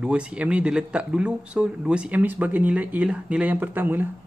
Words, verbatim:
dua sentimeter ni dia letak dulu. So dua sentimeter ni sebagai nilai A lah, nilai yang pertama lah.